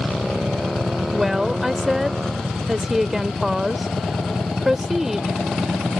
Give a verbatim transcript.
"Well?" I said, as he again paused. "Proceed."